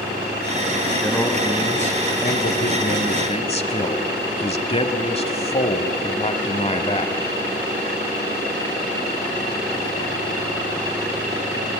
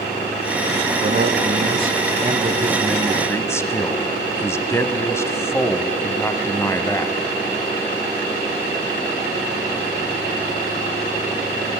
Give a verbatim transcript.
General Williams and with his men with great skill. His deadliest foe could not deny that.